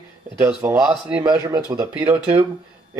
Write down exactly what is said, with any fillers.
It does velocity measurements with a pitot tube.